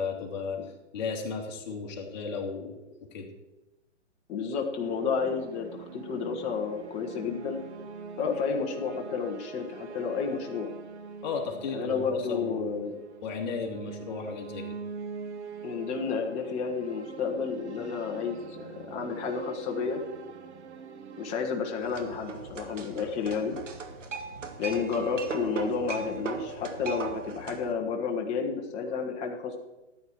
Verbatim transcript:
تبقى ليها اسمها في السوق وشغالة و- وكده. بالظبط، الموضوع عايز تخطيط ودراسة كويسة جدا، سواء في أي مشروع، حتى لو مش شركة، حتى لو أي مشروع. اه تخطيط يعني أنا ودراسة و- برضو وعناية بالمشروع وحاجات زي كده. من ضمن أهدافي يعني للمستقبل إن أنا عايز أعمل حاجة خاصة بيا، مش عايز أبقى شغال عند حد بصراحة من الآخر يعني، لأني جربت والموضوع ما عجبنيش، حتى لو هتبقى حاجة بره مجالي، بس عايز أعمل حاجة خاصة